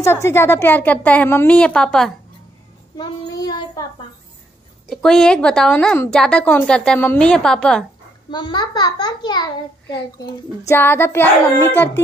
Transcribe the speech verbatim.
सबसे ज्यादा प्यार करता है, मम्मी या पापा? मम्मी और पापा। कोई एक बताओ ना, ज्यादा कौन करता है, मम्मी या पापा? मम्मा पापा क्या करते हैं? ज्यादा प्यार मम्मी करती